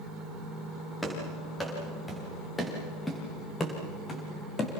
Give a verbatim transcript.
(no speech)